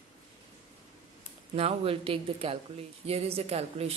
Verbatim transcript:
Now we'll take the calculation. Here is the calculation.